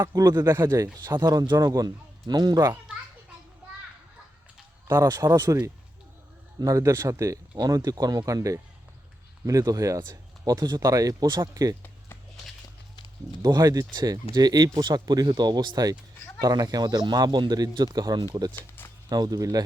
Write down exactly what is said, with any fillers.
ট্রাকগুলোতে দেখা যায় সাধারণ জনগণ নোংরা, তারা সরাসরি নারীদের সাথে অনৈতিক কর্মকাণ্ডে মিলিত হয়ে আছে, অথচ তারা এই পোশাককে দোহাই দিচ্ছে যে এই পোশাক পরিহিত অবস্থায় তারা নাকি আমাদের মা বোনদের ইজ্জতকে হরণ করেছে। নাউযুবিল্লাহ।